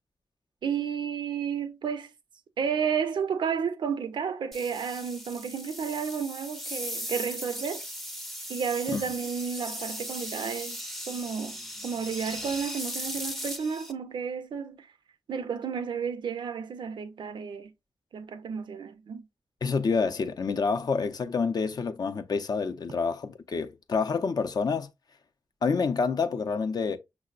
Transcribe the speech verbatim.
Y pues eh, es un poco a veces complicado porque am, como que siempre sale algo nuevo que, que resolver y a veces también la parte complicada es como, como lidiar con las emociones de las personas, como que eso del customer service llega a veces a afectar eh, la parte emocional, ¿no? Eso te iba a decir, en mi trabajo exactamente eso es lo que más me pesa del, del trabajo, porque trabajar con personas a mí me encanta porque realmente